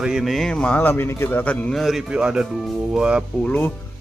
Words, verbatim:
Hari ini malam ini kita akan nge-review ada dua puluh